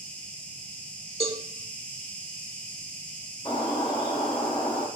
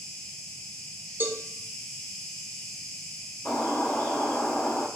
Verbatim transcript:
(no speech)